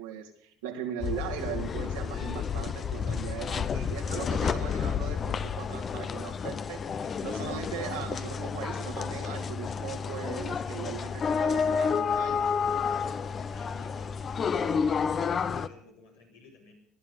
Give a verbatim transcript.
pues la criminalidad y la delincuencia más impactante como también esto es lo que estamos tratando de para que no afecte no solamente a nuestro país, sino también al turismo.